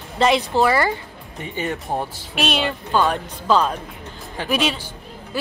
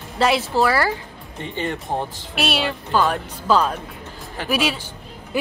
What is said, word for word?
That is for? The AirPods. The AirPods bag. We did.